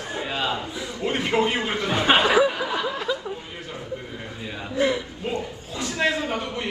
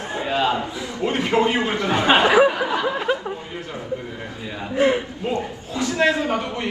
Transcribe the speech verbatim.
야. 어디 벽이요 그랬잖아. 어, 이해서. 네. 뭐 혹시나 해서 나도 뭐